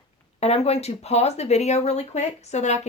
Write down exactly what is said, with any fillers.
And I'm going to pause the video really quick so that I can